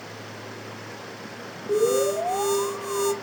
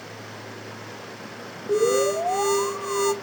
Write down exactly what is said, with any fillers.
(no speech)